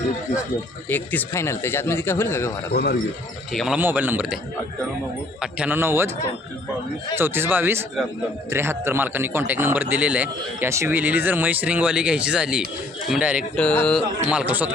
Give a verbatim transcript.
एकतीस फायनल. त्याच्या आतमध्ये काय होईल का व्यवहारात? होणार की. ठीक आहे, मला मोबाईल नंबर द्या. अठ्ठ्याण्णव नव्वद चौतीस बावीस त्र्याहत्तर. मालकांनी कॉन्टॅक्ट नंबर दिलेला आहे. अशी वेलेली जर म्हैस रिंगवाली घ्यायची झाली तुम्ही डायरेक्ट मालकासोबत